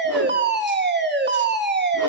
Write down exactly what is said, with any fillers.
(no speech)